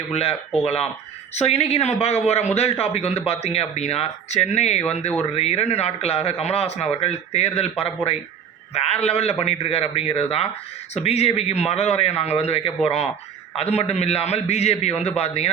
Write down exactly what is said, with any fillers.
உள்ள போகலாம். ஸோ இன்றைக்கி நம்ம பார்க்க போகிற முதல் டாபிக் வந்து பார்த்திங்க அப்படின்னா, சென்னையை வந்து ஒரு இரண்டு நாட்களாக கமலஹாசன் அவர்கள் தேர்தல் பரப்புரை வேறு லெவலில் பண்ணிகிட்ருக்கார் அப்படிங்கிறது தான். ஸோ பிஜேபிக்கு மரவரையை நாங்கள் வந்து வைக்க போகிறோம். அது மட்டும் இல்லாமல் பிஜேபி வந்து பார்த்திங்கன்னா